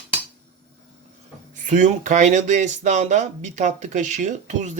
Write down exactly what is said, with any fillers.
Suyum kaynadığı esnada bir tatlı kaşığı tuz